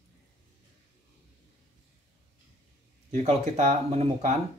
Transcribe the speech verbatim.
Jadi kalau kita menemukan